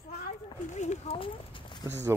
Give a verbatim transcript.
This is a